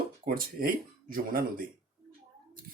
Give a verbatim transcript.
করছে এই যমুনা নদী।